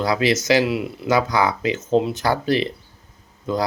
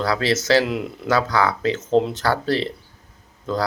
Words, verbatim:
ดูครับพี่เส้นหน้าผากพี่คมชัดพี่ดูครับ